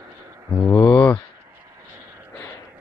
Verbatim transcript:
โอ้